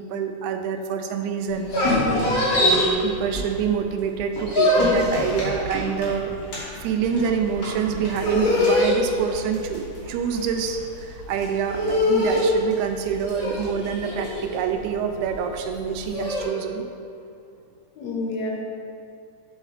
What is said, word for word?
people are there for some reason. People should be motivated to take up that idea, and the feelings and emotions behind why this person cho- choose this idea. I think that should be considered more than the practicality of that option which he has chosen. Mm, yeah.